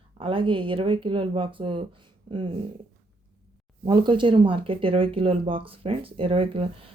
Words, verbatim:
అలాగే ఇరవై కిలోల బాక్సు మొలకల చెరువు మార్కెట్ ఇరవై కిలోల బాక్స్ ఫ్రెండ్స్, ఇరవై కిలో